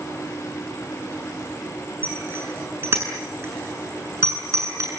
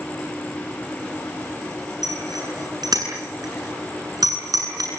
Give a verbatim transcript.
(no speech)